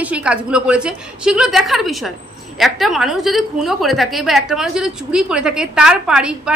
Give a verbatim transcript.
সেই কাজগুলো করেছে সেগুলো দেখার বিষয়। একটা মানুষ যদি খুনও করে থাকে বা একটা মানুষ যদি চুরি করে থাকে তার পারিবারিক